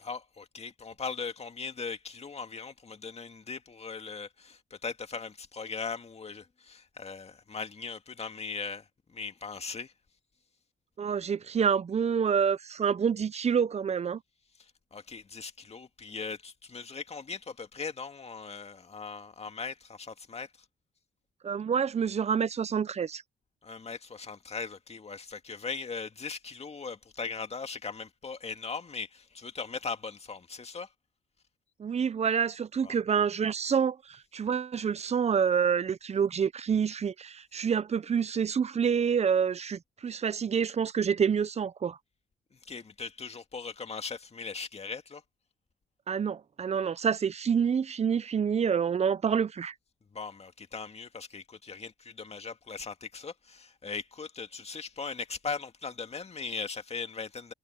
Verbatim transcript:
Ah, ok. Puis on parle de combien de kilos environ pour me donner une idée pour euh, le peut-être te faire un petit programme ou euh, euh, m'aligner un peu dans mes, euh, mes pensées. Oh, j'ai pris un bon, euh, pff, un bon dix kilos quand même, hein. Ok, dix kilos. Puis euh, tu, tu mesurais combien toi à peu près, donc euh, en, en mètres, en centimètres? Euh, moi, je mesure un mètre soixante-treize. Un mètre soixante-treize, ok, ouais. Ça fait que vingt, euh, dix kilos euh, pour ta grandeur, c'est quand même pas énorme, mais tu veux te remettre en bonne forme, c'est ça? Oui, voilà, surtout Bon. que ben je le sens, tu vois, je le sens euh, les kilos que j'ai pris, je suis je suis un peu plus essoufflée, euh, je suis plus fatiguée, je pense que j'étais mieux sans quoi. Ok, mais t'as toujours pas recommencé à fumer la cigarette, là? Ah non, ah non non, ça c'est fini, fini, fini, euh, on n'en parle plus. Bon, mais ok, tant mieux, parce qu'écoute, il n'y a rien de plus dommageable pour la santé que ça. Euh, écoute, tu le sais, je suis pas un expert non plus dans le domaine, mais euh, ça fait une vingtaine